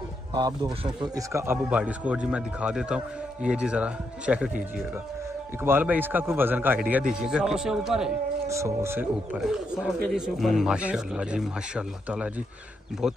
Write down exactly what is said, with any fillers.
आप दोस्तों को इसका अब बॉडी स्कोर जी मैं दिखा देता हूँ। ये जी ज़रा चेक कीजिएगा। इकबाल भाई इसका कोई वजन का आइडिया दीजिएगा। सौ से ऊपर है। सौ से ऊपर है। सौ के जी से ऊपर। माशाल्लाह जी माशाल्लाह ताला जी बहुत